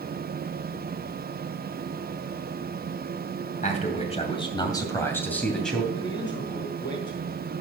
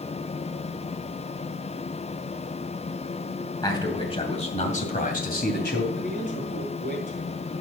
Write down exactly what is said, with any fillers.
After which I was not surprised to see the children